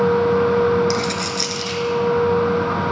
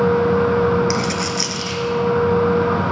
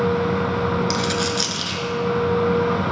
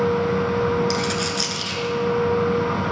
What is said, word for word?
(no speech)